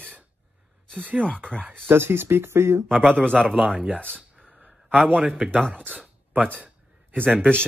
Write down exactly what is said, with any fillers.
Says, here are Christ. Does he speak for you? My brother was out of line, yes. I wanted McDonald's, but his ambition